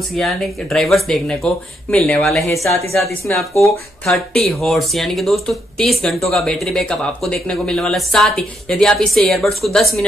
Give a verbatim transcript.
यानी ड्राइवर्स देखने को मिलने वाले हैं। साथ ही साथ इसमें आपको तीस हॉर्स यानी कि दोस्तों तीस घंटों का बैटरी बैकअप आपको देखने को मिलने वाला है। साथ ही यदि आप इससे ईयरबड्स को दस मिनट